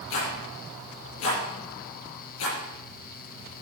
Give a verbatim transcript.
(no speech)